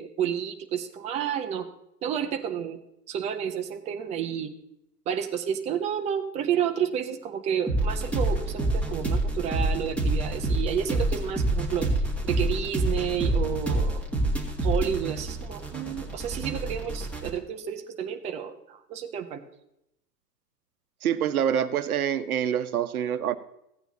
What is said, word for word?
políticos, es como, ay, no. Luego ahorita con su nueva administración tienen ahí varias cosillas que, no, no, prefiero otros países como que más algo justamente como más cultural o de actividades. Y allá siento que es más, por ejemplo, de que Disney o Hollywood, así es como, o sea, sí siento que tiene muchos atractivos turísticos también, pero no soy tan fan. Sí, pues la verdad, pues en, en los Estados Unidos